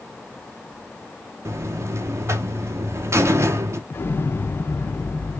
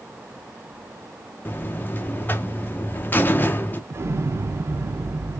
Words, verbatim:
(no speech)